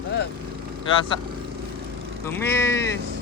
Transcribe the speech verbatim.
तुम्ही